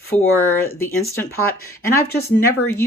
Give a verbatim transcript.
for the Instant Pot, and I've just never